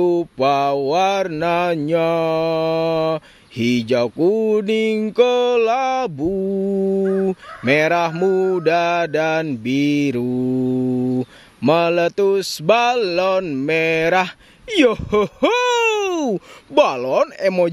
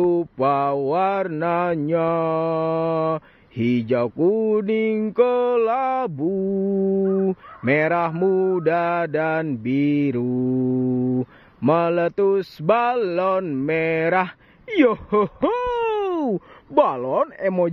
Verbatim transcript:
Rupa warnanya hijau, kuning, kelabu, merah muda dan biru. Meletus balon merah, yohoho, balon emoji